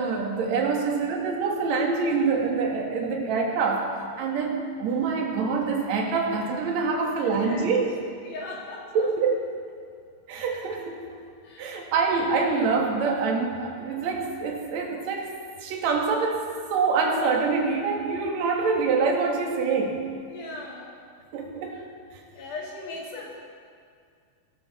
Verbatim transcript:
uh, the air hostess said that there's no phalange in the, in the in the aircraft. And then, oh my god, this aircraft doesn't even have a phalange. Yeah. I I love the un, it's like it's it's like she comes up with so uncertainty, like you do not even realize what she's saying. Yeah. Yeah, she makes it